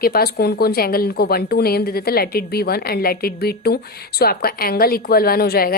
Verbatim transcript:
के पास कौन कौन से एंगल, इनको वन टू नेम दे देते हैं, let it be one and let it be to. सो आपका एंगल इक्वल वन हो जाएगा